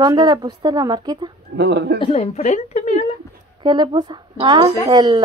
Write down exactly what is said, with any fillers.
¿Dónde le pusiste la marquita? No, la enfrente, mírala. ¿Qué le puso? Ah, el...